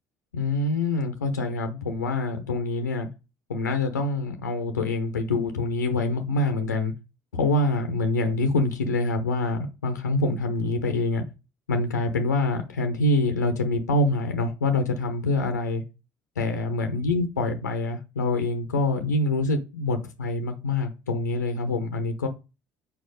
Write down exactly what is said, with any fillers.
อืมเข้าใจครับผมว่าตรงนี้เนี่ยผมน่าจะต้องเอาตัวเองไปดูตรงนี้ไว้มากๆเหมือนกันเพราะว่าเหมือนอย่างที่คุณคิดเลยครับว่าบางครั้งผมทำอย่างงี้ไปเองอะมันกลายเป็นว่าแทนที่เราจะมีเป้าหมายเนาะว่าเราจะทำเพื่ออะไรแต่เหมือนยิ่งปล่อยไปอะเราเองก็ยิ่งรู้สึกหมดไฟมากๆตรงนี้เลยครับผมอันนี้ก็